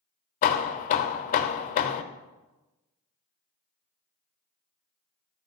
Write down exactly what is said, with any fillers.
(no speech)